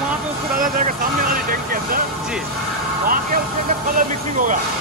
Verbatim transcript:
वहाँ पे उसको डाला जाएगा सामने वाली टैंक के अंदर जी, वहाँ के उसके अंदर कलर मिक्सिंग होगा।